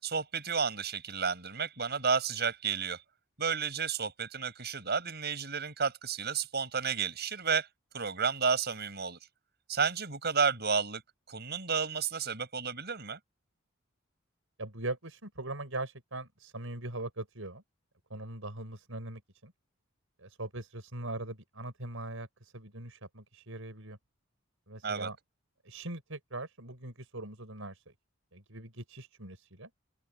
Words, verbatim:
Sohbeti o anda şekillendirmek bana daha sıcak geliyor. Böylece sohbetin akışı da dinleyicilerin katkısıyla spontane gelişir ve program daha samimi olur. Sence bu kadar doğallık konunun dağılmasına sebep olabilir mi? Ya, bu yaklaşım programa gerçekten samimi bir hava katıyor. Konunun dağılmasını önlemek için, eee, sohbet sırasında arada bir ana temaya kısa bir dönüş yapmak işe yarayabiliyor. Evet. Mesela, eee, "Şimdi tekrar bugünkü sorumuza dönersek" ya gibi bir geçiş cümlesiyle